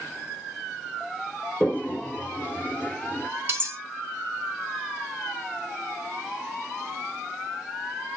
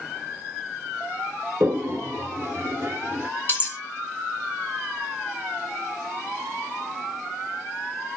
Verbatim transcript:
(no speech)